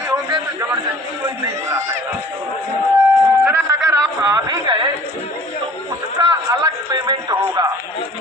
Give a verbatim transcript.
होंगे तो जबरदस्ती कोई नहीं बुला सकता। दूसरा, अगर आप आ भी गए तो उसका अलग पेमेंट होगा।